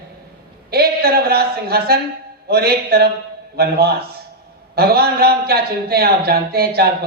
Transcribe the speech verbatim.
एक तरफ राज सिंहासन और एक तरफ वनवास। भगवान राम क्या चुनते हैं आप जानते हैं, चार